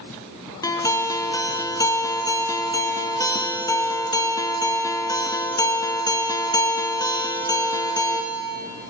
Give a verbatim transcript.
(no speech)